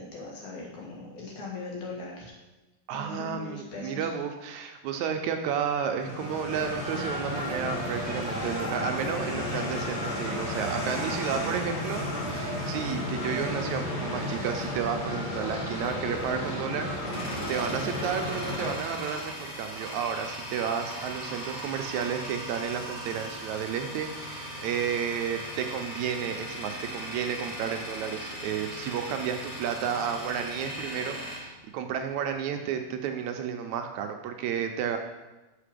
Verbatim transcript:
te vas a ver como el cambio del dólar Ah, y los m- mira pesos. vos, vos sabés que acá es como la nuestra segunda moneda prácticamente el dólar, al menos en los grandes centros te digo, o sea, acá en mi ciudad, por ejemplo, sí, que yo vivo en una ciudad un poco más chica, si te vas, por ejemplo, a la esquina a querer pagar con dólar, te van a aceptar, pero no te van a agarrar el mejor cambio. Ahora, si te vas a los centros comerciales que están en la frontera de Ciudad del Este, eh, te conviene, es más, te conviene comprar en dólares. Eh, si vos cambias tu plata a guaraníes primero y compras en guaraníes, te, te termina saliendo más caro porque te